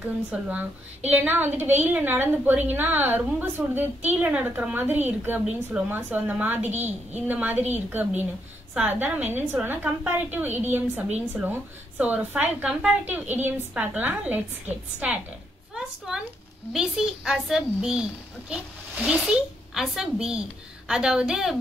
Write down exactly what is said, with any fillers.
இருக்குன்னு சொல்லுவாங்க. இல்லைன்னா வந்துட்டு வெயில்ல நடந்து போறீங்கன்னா ரொம்ப சுடுது, தீல நடக்கிற மாதிரி இருக்கு அப்படின்னு சொல்லுவோமா. ஸோ அந்த மாதிரி இந்த மாதிரி இருக்கு அப்படின்னு. ஸோ அதான் நம்ம என்னன்னு சொல்லுவோம்னா கம்பேரிட்டிவ் இடியம்ஸ் அப்படின்னு சொல்லுவோம். ஸோ ஒரு ஃபைவ் கம்பேரிட்டிவ் இடியம்ஸ் பார்க்கலாம். Let's get started. First one, busy as a bee. Okay, busy as a bee, அதாவது